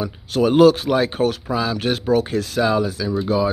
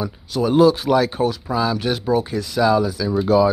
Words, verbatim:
So it looks like Coach Prime just broke his silence in regards